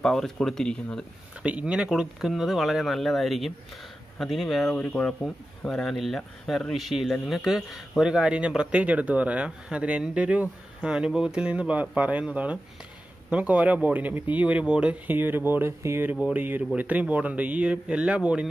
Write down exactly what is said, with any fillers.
Power കൊടുത്തിരിക്കുന്നത്. അപ്പോൾ ഇങ്ങനെ കൊടുക്കുന്നത് വളരെ നല്ലതായിരിക്കും. അതിന് വേറെ ഒരു കുഴപ്പവും വരാനില്ല, വേറൊരു വിഷയമില്ല. നിങ്ങൾക്ക് ഒരു കാര്യം ഞാൻ പ്രത്യേകിച്ച് എടുത്ത് പറയാം, അതിന് എൻ്റെ ഒരു അനുഭവത്തിൽ നിന്ന് പറയുന്നതാണ്. നമുക്ക് ഓരോ ബോർഡിനും, ഇപ്പോൾ ഈ ഒരു ബോർഡ്, ഈ ഒരു ബോർഡ്, ഈ ഒരു ബോർഡ്, ഈ ഒരു ബോർഡ്, ഇത്രയും ബോർഡുണ്ട്. ഈ ഒരു എല്ലാ ബോർഡിനും